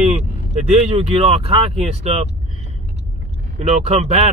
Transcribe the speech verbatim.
And then you'll get all cocky and stuff, you know, come back.